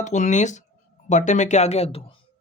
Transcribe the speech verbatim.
उन्नीस बटे में क्या आ गया दो।